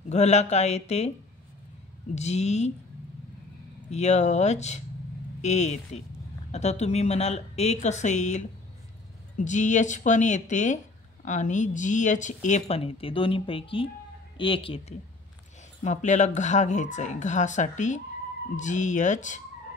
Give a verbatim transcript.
घला काय येते जी एच ए येते। आता तुम्ही म्हणाल ए कसं येईल, जी एच पण येते आणि जी एच ए पण येते, दोन्हीपैकी एक येते। मग आपल्याला घा घ्यायचं आहे, घासाठी जी एच